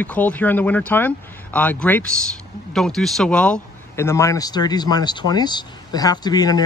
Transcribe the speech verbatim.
Cold here in the wintertime. Uh, grapes don't do so well in the minus thirties, minus twenties. They have to be in an area